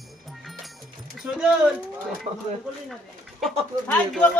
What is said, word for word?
Sunod. Hai, dua